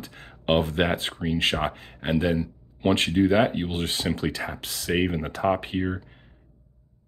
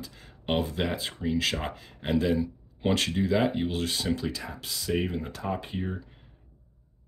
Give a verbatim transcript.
of that screenshot. And then once you do that, you will just simply tap save in the top here.